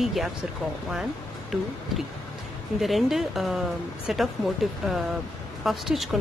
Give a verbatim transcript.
Caps இருக்கும். One two three. இந்த ரெண்டு set of motive puff stitch